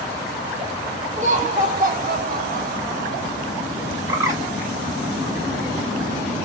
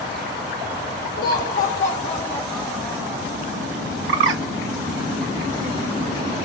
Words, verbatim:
(no speech)